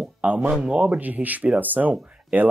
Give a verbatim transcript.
A manobra de respiração, ela